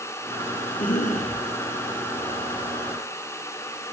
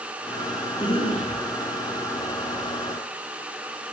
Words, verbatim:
(no speech)